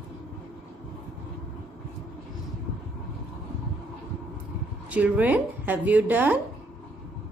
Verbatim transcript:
Children, have you done?